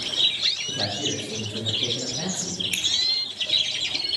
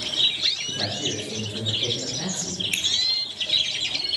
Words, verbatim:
The cashier seems to have taken a fancy to me.